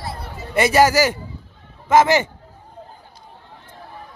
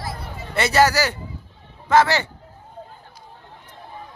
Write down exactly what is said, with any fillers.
Ella hace, papi.